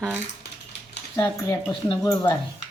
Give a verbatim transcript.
हा साखरेपासून गुळवार